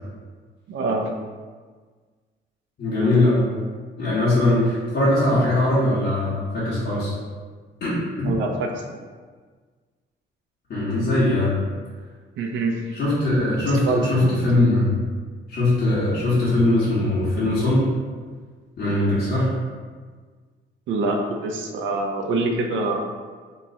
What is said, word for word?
اه. جميل أوي. يعني مثلا تتفرج مثلا على حاجات عربي ولا فاكس خالص؟ لا فاكس. مم، زي يعني. مهم. شفت شفت اتفرج. شفت فيلم شفت شفت فيلم اسمه فيلم سول من بيكسار. لا لسه. قول لي كده،